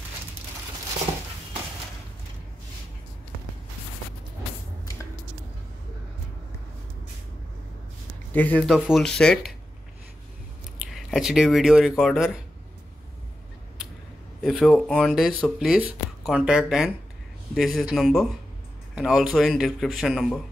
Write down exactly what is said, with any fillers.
This is the full set H D video recorder. If you want this, so please contact, and this is number and also in description number.